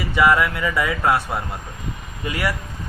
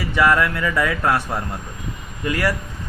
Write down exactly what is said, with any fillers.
जा रहा है मेरा डायरेक्ट ट्रांसफार्मर पर। क्लियर।